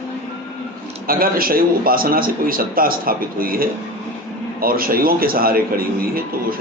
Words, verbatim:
अगर शैव उपासना से कोई सत्ता स्थापित हुई है और शैवों के सहारे खड़ी हुई है तो वो